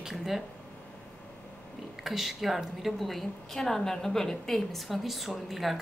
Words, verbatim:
şekilde bir kaşık yardımıyla bulayın. Kenarlarına böyle değmesi falan hiç sorun değil arkadaşlar.